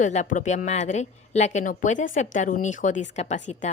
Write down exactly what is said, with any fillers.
Es la propia madre la que no puede aceptar un hijo discapacitado.